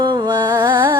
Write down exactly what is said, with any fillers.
Wow.